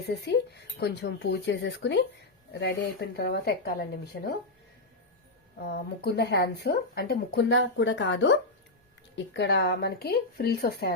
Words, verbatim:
వేసేసి కొంచెం పూజ చేసేసుకుని రెడీ అయిపోయిన తర్వాత ఎక్కాలండి మిషన్. ముక్కున్న హ్యాండ్స్ అంటే ముక్కున్న కూడా కాదు, ఇక్కడ మనకి ఫ్రిల్స్ వస్తాయి